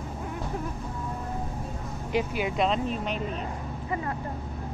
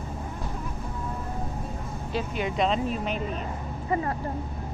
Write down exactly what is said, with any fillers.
If you're done, you may leave. I'm not done.